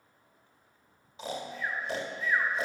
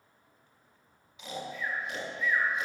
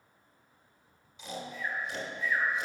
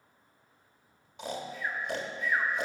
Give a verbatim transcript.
(no speech)